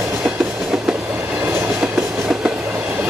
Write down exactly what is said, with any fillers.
(no speech)